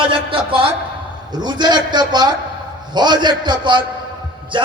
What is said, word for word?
একটা পার্ট, রোজা একটা পার্ট, হজ একটা পার্ট।